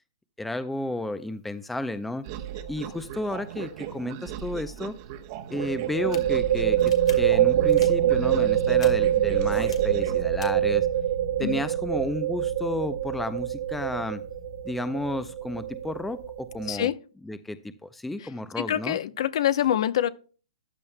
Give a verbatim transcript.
Era algo impensable, ¿no? Y justo ahora que que comentas todo esto, eh, veo que que que que en un principio, ¿no? En esta era del del MySpace y del Ares, ¿tenías como un gusto por la música, digamos, como tipo rock o como Sí. de qué tipo? ¿Sí? Como Sí, rock, creo ¿no? que creo que en ese momento era